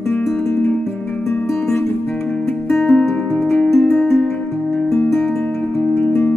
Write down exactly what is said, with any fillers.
(no speech)